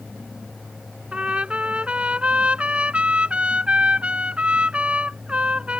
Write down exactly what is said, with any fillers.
(no speech)